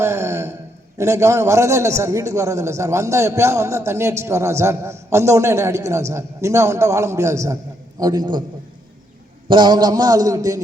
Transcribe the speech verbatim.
எனக்கு வரதே இல்லை சார், வீட்டுக்கு வரதில்லை சார். வந்தால் எப்போயாவது வந்தால் தண்ணி அடிச்சுட்டு வரான் சார், வந்த உடனே என்னை அடிக்கிறான் சார், இனிமேல் அவன்கிட்ட வாழ முடியாது சார் அப்படின்ட்டு. அப்புறம் அவங்க அம்மா அழுதுகிட்டே